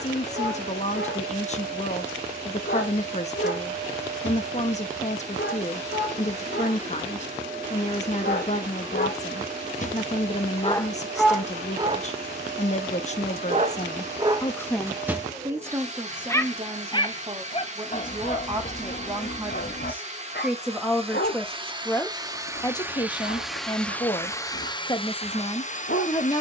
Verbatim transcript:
scene seemed to belong to the ancient world of the Carboniferous period, when the forms of plants were few, and of the fern kind, when there was neither bud nor blossom, nothing but a monotonous extent of leafage, amid which no bird sang. Oh, Clem, please don't feel setting down as my fault what was your obstinate wrong-heartedness. Traits of Oliver Twist's growth, education, and board, said Missus Nan. You had never